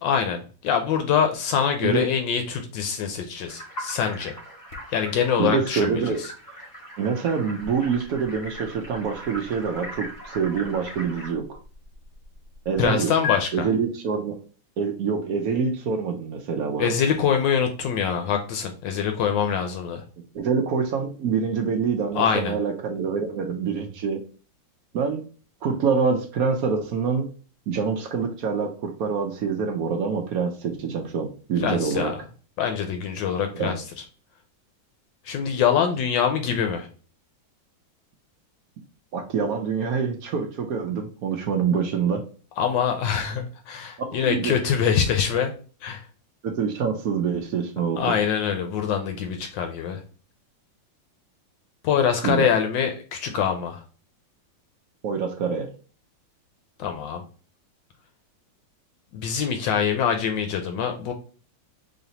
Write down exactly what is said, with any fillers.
Aynen. Ya burada sana Hı göre hı. en iyi Türk dizisini seçeceğiz. Sence? Yani genel Bir de olarak şöyle de düşünmeyeceğiz. mesela bu listede beni şaşırtan başka bir şey de var. Çok sevdiğim başka bir dizi yok. Ezeli. Prens'ten başka. Ezeli hiç sorma. E- yok Ezeli hiç sormadın mesela bana. Ezeli koymayı unuttum ya. Haklısın. Ezeli koymam lazımdı. Ezeli koysam birinci belliydi ama sana Aynen. hala karar veremedim birinci. Ben Kurtlar Vadisi Prens arasından canım sıkıldıkça hala Kurtlar Vadisi izlerim bu arada ama Prens seçeceğim şu an güncel Prens ya. olarak. Bence de güncel olarak Yani Prens'tir. Şimdi Yalan Dünya mı gibi mi? bak Yalan Dünya'yı çok çok övdüm konuşmanın başında. Ama Ama yine gibi kötü bir eşleşme. kötü şanssız bir eşleşme oldu. Aynen öyle. Buradan da gibi çıkar gibi. Poyraz Gibi. Karayel mi? Küçük Ağa mı? Poyraz Karayel. Tamam. Bizim Hikaye mi? Acemi Cadı mı? Bu